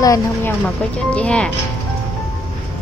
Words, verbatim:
lên không nhau mà cô chú anh chị ha.